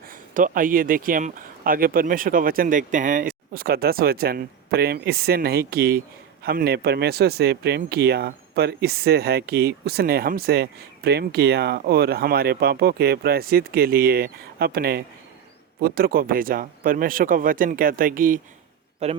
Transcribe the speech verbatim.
तो आइए देखिए हम आगे परमेश्वर का वचन देखते हैं। उसका दस वचन, प्रेम इससे नहीं कि हमने परमेश्वर से प्रेम किया, पर इससे है कि उसने हमसे प्रेम किया और हमारे पापों के प्रायश्चित के लिए अपने पुत्र को भेजा। परमेश्वर का वचन कहता है कि